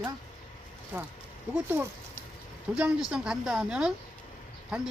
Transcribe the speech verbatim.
자, 이것도 도장지성 간다 하면은